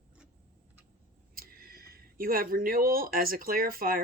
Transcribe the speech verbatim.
You have renewal as a clarifier